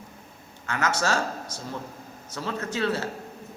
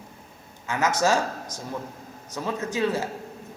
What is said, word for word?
Anak se semut. Semut kecil nggak?